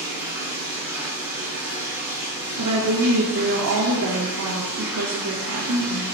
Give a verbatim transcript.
And I believe they will all be better off because of your kind.